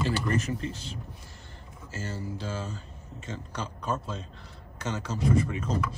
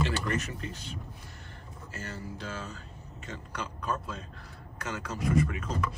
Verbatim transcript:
integration piece. And uh, got, got CarPlay. Kind of comes through, it's pretty cool.